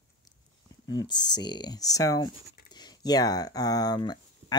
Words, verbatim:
let's see. So, yeah, um,